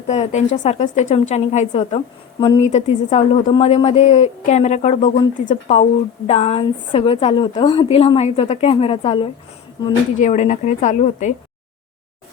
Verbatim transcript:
तर त्यांच्यासारखंच ते चमच्याने खायचं होतं म्हणून इथं तिचं चालू होतं. मध्ये मध्ये कॅमेराकडे बघून तिचं पाऊट डान्स सगळं चालू होतं. तिला माहीत होतं कॅमेरा चालू आहे म्हणून तिचे एवढे नखरे चालू होते.